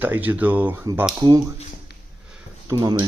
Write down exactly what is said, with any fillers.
Ta idzie do baku. Tu mamy